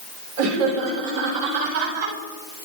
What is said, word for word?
(no speech)